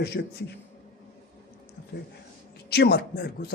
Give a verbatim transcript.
Știi, ce m-a mergut?